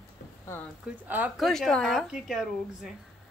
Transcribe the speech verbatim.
हाँ कुछ आप कुछ तो आपके क्या रोग्स हैं?